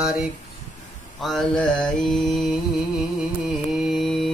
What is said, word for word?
عليه